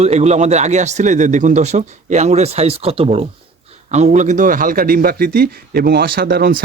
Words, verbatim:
এগুলো আমাদের আগে আসছিল। এই দেখুন দর্শক, এই আঙুরের সাইজ কত বড়, আঙুরগুলো কিন্তু হালকা ডিম্বাকৃতি এবং অসাধারণ